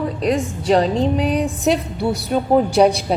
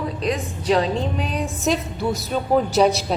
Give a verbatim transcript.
इस जर्नी में सिर्फ दूसरों को जज कर